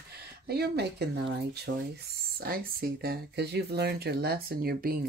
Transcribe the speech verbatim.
You're making the right choice. I see that because you've learned your lesson. You're being